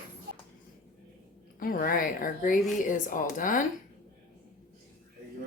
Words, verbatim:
All right, our gravy is all done.